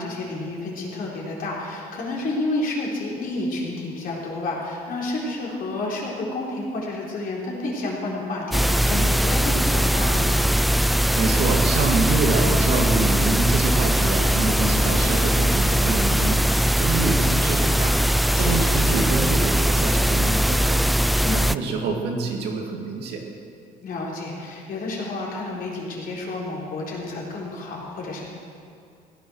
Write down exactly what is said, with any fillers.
这些领域分歧特别的大，可能是因为涉及利益群体比较多吧。那甚至和社会公平或者是资源分配相关的话题。没错，像未来的教育。 分歧就会很明显。了解，有的时候啊，看到媒体直接说某国政策更好，或者是